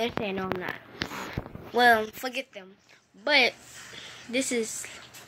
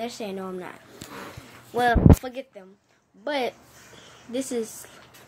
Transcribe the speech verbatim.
They're saying no, I'm not. Well, forget them. But this is